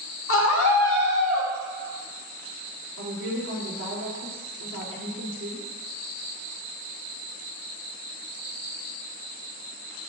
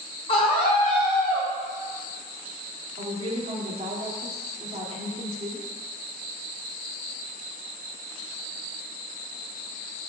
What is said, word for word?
And we really want to direct us without anything to do.